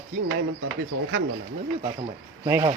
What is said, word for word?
ทิ้งไงมันตัดไปสองขั้นแล้วนะมันไม่ตัดทำไมไหนครับ